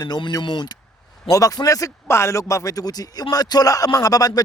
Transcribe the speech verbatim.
nomunye umuntu ngoba kufanele sikubale lokubafethu ukuthi uma thola uma ngabe abantu